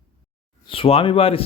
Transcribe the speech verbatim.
స్వామివారి